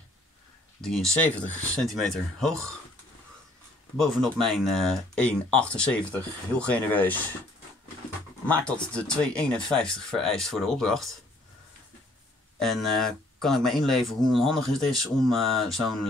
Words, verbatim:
drieënzeventig centimeter hoog. Bovenop mijn uh, één achtenzeventig, heel genereus, maakt dat de twee eenenvijftig vereist voor de opdracht. En uh, kan ik me inleven hoe onhandig het is om uh, zo'n